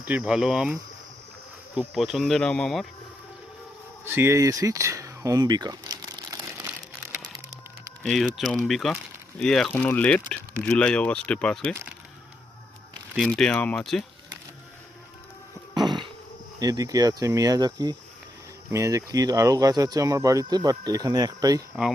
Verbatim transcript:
এটির ভালো আম, খুব পছন্দের আম আমার, সিআইএসএইচ অম্বিকা। এই হচ্ছে অম্বিকা, এ এখনও লেট, জুলাই অগস্টে পাকে। তিনটে আম আছে। এদিকে আছে মিয়াজাকি, মিয়াজাকির আরও গাছ আছে আমার বাড়িতে, বাট এখানে একটাই আম